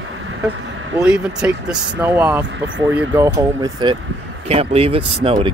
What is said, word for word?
We'll even take the snow off before you go home with it. Can't believe it snowed again.